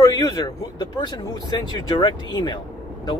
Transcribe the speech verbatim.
For a user, who, the person who sends you direct email, the